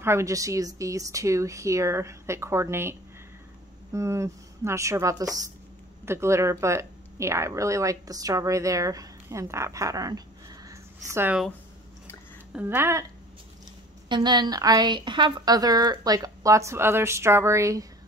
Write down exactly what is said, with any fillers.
Probably just use these two here that coordinate. Mm, not sure about this, the glitter, but yeah, I really like the strawberry there and that pattern. So that, and then I have other, like lots of other strawberry